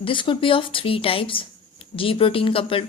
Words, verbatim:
This could be of three types: G protein coupled